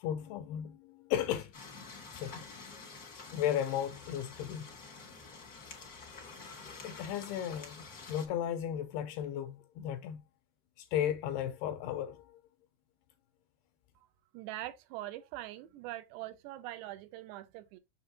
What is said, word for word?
foot forward, sorry, where a mouth used to be. It has a localizing reflection loop that uh, stay alive for hours. That's horrifying, but also a biological masterpiece.